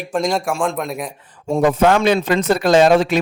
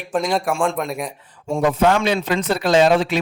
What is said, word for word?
Like பண்ணுங்கள், comment பண்ணுங்கள். உங்கள் ஃபேமிலி அண்ட் ஃப்ரெண்ட்ஸ் சர்க்கிளில் யாராவது